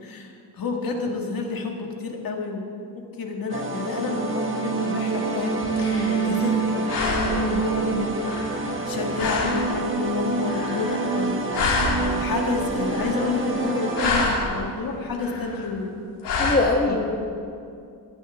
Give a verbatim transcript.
هو بجد بيظهر لي حُبّه كتير أوي، وممكن إن أنا يعني أنا اللي باروح منه الناحية التانية، كذلك شجّعني حجز يعني عايزة أقول لك إن هو حجز تاني يوم. حلو أوي.